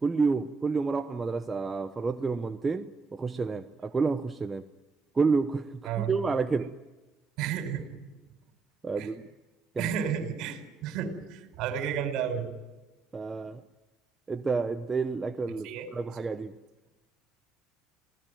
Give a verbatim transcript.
كل يوم كل يوم اروح المدرسه افرط لي رمانتين واخش انام، اكلها واخش انام. كل كل كل اه. يوم على كده. ف- كان على فكرة جامدة أوي. ف... انت انت ايه الاكله اللي بتفكرك شمسيات. بحاجه قديمه؟